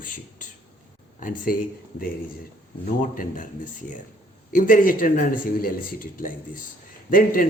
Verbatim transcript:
sheet and say there is a no tenderness here. If there is a tenderness, you will elicit it like this. Then